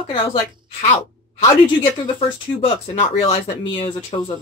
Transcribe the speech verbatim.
And I was like, how? How did you get through the first two books and not realize that Mia is a chosen